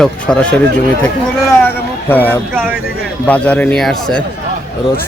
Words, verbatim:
সরাসরি জমি থেকে বাজারে নিয়ে আসছে রোজ